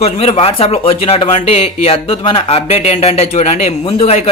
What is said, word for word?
మీరు వాట్సాప్ లో వచ్చినటువంటి ఈ అద్భుతమైన అప్డేట్ ఏంటంటే చూడండి, ముందుగా ఇక్కడ